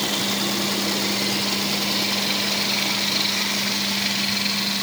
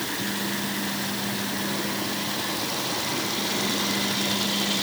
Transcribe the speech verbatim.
(no speech)